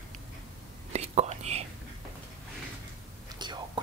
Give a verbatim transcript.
リコに記憶